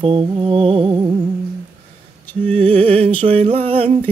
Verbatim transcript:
风，近水蓝天。